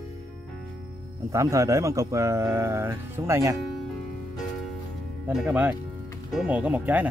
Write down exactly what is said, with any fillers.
Mình tạm thời để măng cụt uh, xuống đây nha. Đây nè các bạn ơi, cuối mùa có một trái nè.